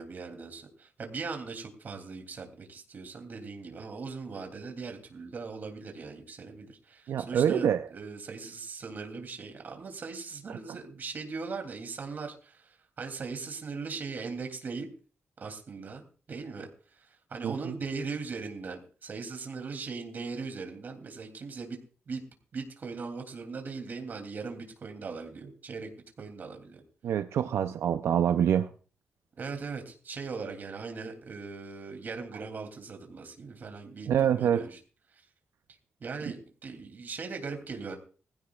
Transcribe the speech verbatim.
bir yerden sonra. Ya bir anda çok fazla yükseltmek istiyorsan dediğin gibi, ama uzun vadede diğer türlü de olabilir, yani yükselebilir. Ya öyle Sonuçta de e, sayısı sınırlı bir şey, ama sayısı sınırlı bir şey diyorlar da insanlar hani sayısı sınırlı şeyi endeksleyip, aslında değil mi? Hani hı hı. onun değeri üzerinden, sayısı sınırlı şeyin değeri üzerinden, mesela kimse bit, bit, Bitcoin almak zorunda değil, değil mi? Hani yarım Bitcoin de alabiliyor, çeyrek Bitcoin de alabiliyor. Evet, çok az aldı alabiliyor. Evet, evet, şey olarak yani aynı e, yarım gram altın satılması gibi falan bir Evet, duruma evet. dönüştü. Yani de- şey de garip geliyor.